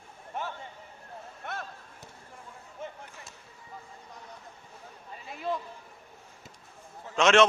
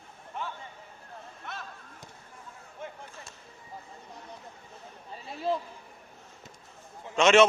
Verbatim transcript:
Udah ka di